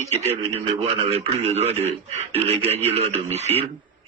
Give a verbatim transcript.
qui étaient venus me voir n'avaient plus le droit de, de regagner leur domicile.